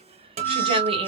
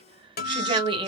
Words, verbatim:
She gently